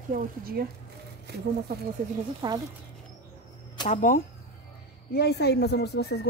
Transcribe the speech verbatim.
Que é outro dia eu vou mostrar pra vocês o resultado, tá bom? E é isso aí, meus amores, se vocês gostaram.